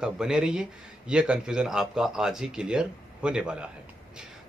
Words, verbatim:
तब बने रहिए, यह कंफ्यूजन आपका आज ही क्लियर होने वाला है।